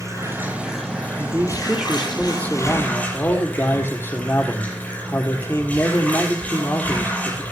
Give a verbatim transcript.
These pictures told Serrano all the guys of Chernobyl how the team never minded too often